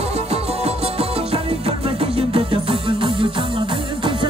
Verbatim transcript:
(no speech)